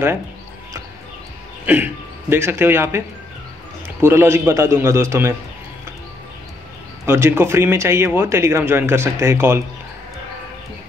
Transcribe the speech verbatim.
है। देख सकते हो यहाँ पे पूरा लॉजिक बता दूंगा दोस्तों मैं, और जिनको फ्री में चाहिए वो टेलीग्राम ज्वाइन कर सकते हैं कॉल।